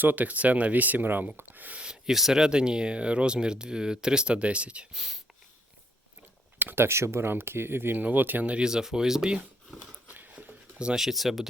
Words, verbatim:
сотих це на вісім рамок. І всередині розмір триста десять. Так, щоб рамки вільно. От я нарізав о ес бі. Значить, це буде